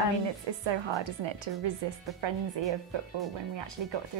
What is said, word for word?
I mean, it's, it's so hard, isn't it, to resist the frenzy of football when we actually got through